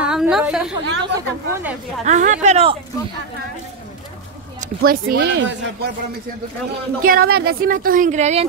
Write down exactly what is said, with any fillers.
Ah, no, pero ellos solitos se confunden, fíjate. Ajá, pero... Pues sí. Quiero ver, decime tus ingredientes.